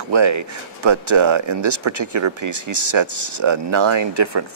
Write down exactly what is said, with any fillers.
way, but uh, in this particular piece, he sets uh, nine different